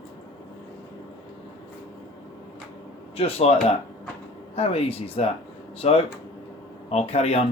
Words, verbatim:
Just like that. How easy is that? So I'll carry on